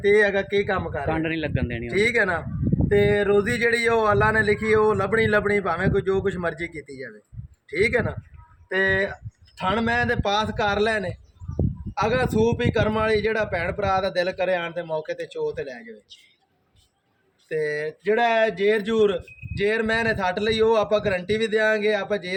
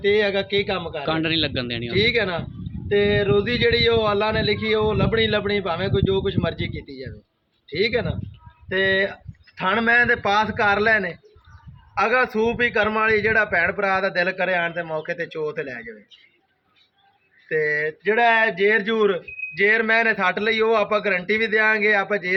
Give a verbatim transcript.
ਤੇ ਹੈਗਾ ਕੀ ਕੰਮ ਕਰ ਕੰਡ ਨਹੀਂ ਲੱਗਣ ਦੇਣੀ ਠੀਕ ਹੈ ਨਾ ਤੇ ਰੋਜ਼ੀ ਜਿਹੜੀ ਉਹ ਅੱਲਾ ਨੇ ਲਿਖੀ ਉਹ ਲੱਭਣੀ ਲੱਭਣੀ ਭਾਵੇਂ ਕੋਈ ਜੋ ਕੁਛ ਮਰਜ਼ੀ ਕੀਤੀ ਜਾਵੇ ਠੀਕ ਹੈ ਨਾ ਤੇ ਥਣ ਮੈਂ ਦੇ ਪਾਸ ਕਰ ਲੈ ਨੇ ਅਗਾ ਸੂਪ ਹੀ ਕਰਮ ਵਾਲੀ ਜਿਹੜਾ ਭੈਣ ਭਰਾ ਦਾ ਦਿਲ ਕਰੇ ਆਣ ਤੇ ਮੌਕੇ ਤੇ ਚੋ ਤੇ ਲੈ ਜਾਵੇ ਤੇ ਜਿਹੜਾ ਜੇਰ ਜੂਰ ਜੇਰ ਮੈਂ ਨੇ ਥੱਟ ਲਈ ਉਹ ਆਪਾਂ ਗਰੰਟੀ ਵੀ ਦੇਾਂਗੇ ਆਪਾਂ